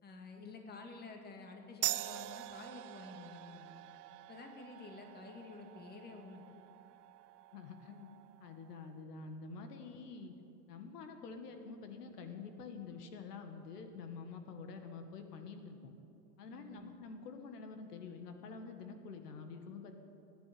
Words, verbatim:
அ இல்ல காலையில க அடுத்த ஷிஃப்ட் போறாங்கன்னா காய்கறி வாங்கிட்டு வராங்களாம். இப்பதான் தெரியுது எல்லா காய்கறியோட பேரே அவங்களுக்கு. அதுதான், அதுதான். அந்த மாதிரி நம்ம ஆனா குழந்தையா இருக்கும்போது பார்த்தீங்கன்னா, கண்டிப்பா இந்த விஷயம்லாம் வந்து நம்ம அம்மா, அப்பா கூட நம்ம போய் பண்ணியிருந்திருப்போம். அதனால நமக்கு நம்ம குடும்ப நிலவரம் தெரியும். எங்க அப்பாலாம் வந்து தினக்கூலி தான். அப்படி இருக்கும்போது